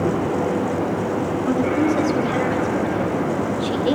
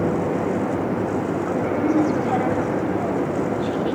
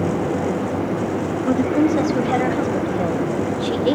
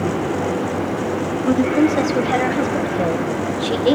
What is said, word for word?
When the princess would have her husband home, she ate